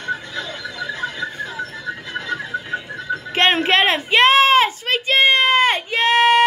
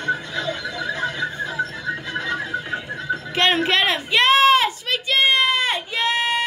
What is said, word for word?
Get him, get him. Yes, we did it! Yay!